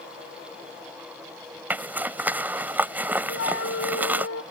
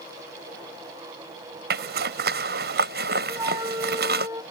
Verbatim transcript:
(no speech)